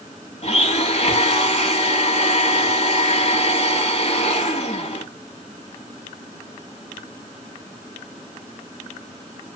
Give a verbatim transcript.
(no speech)